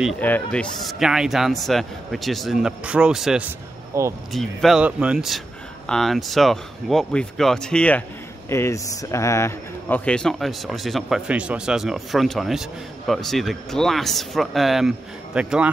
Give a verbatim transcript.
Uh, this Sky Dancer, which is in the process of development. And so what we've got here is uh, okay, it's not it's obviously it's not quite finished, so it hasn't got a front on it, but see the glass um, the glass